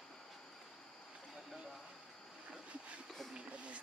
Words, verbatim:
Thật mình, thật mình.